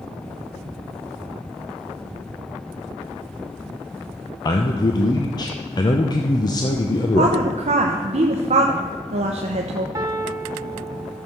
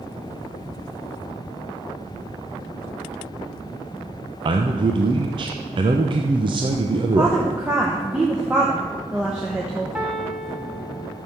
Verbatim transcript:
I am a good leech, and I will give you the sight of the other. Father would cry. Be with Father, Elisha had told her.